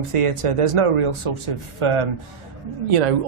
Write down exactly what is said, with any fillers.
theatre. There's no real sort of, um, you know,